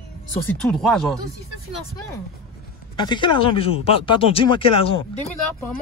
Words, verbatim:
Sorti tout droit, genre. Toi aussi, fais financement. Ah, fait quel argent, bijou? Pardon, dis-moi quel argent? deux mille dollars par mois.